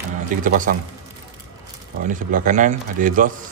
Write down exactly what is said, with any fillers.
Nanti kita pasang. Oh, ini sebelah kanan ada exhaust.